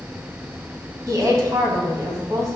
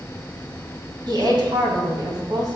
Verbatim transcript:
He ate heartily, of course,